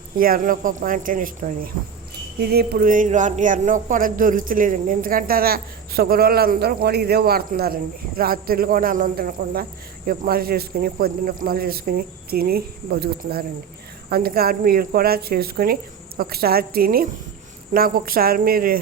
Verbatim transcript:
ఎర్రనొక్క పప్పు అంటే ఇష్టం. ఇది ఇప్పుడు ఎర్రనొక్క కూడా దొరుకుతలేదండి. ఎందుకంటారా, షుగర్ వాళ్ళందరూ కూడా ఇదే వాడుతున్నారండి. రాత్రులు కూడా అన్నం తినకుండా ఉప్మాలు చేసుకుని పొద్దున్న ఉప్మాలు చేసుకుని తిని బతుకుతున్నారండి. అందుకని మీరు కూడా చేసుకుని ఒకసారి తిని నాకు ఒకసారి మీరు